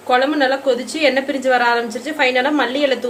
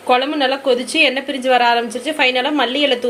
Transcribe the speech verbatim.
குழம்பு நல்லா கொதிச்சு எண்ணெய் பிரிஞ்சு வர ஆரம்பிச்சிருச்சு. ஃபைனலாக மல்லி இலை தூ